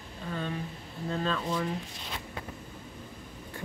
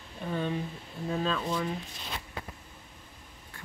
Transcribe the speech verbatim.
Um, and then that one